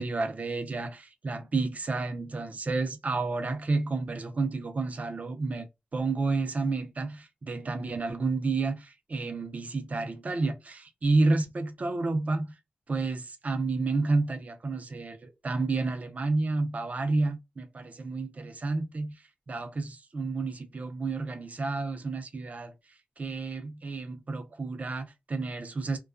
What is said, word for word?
llevar de ella la pizza. Entonces, ahora que converso contigo, Gonzalo, me pongo esa meta de también algún día em, visitar Italia. Y respecto a Europa, pues a mí me encantaría conocer también Alemania, Bavaria, me parece muy interesante, dado que es un municipio muy organizado, es una ciudad que em, procura tener sus